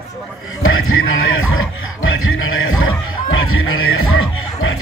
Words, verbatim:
Kwa jina la Yesu, kwa jina la Yesu, kwa jina la Yesu.